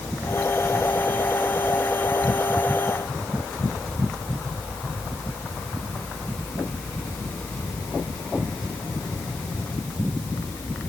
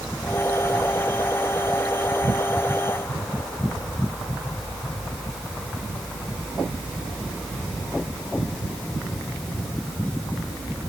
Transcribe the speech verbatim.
(no speech)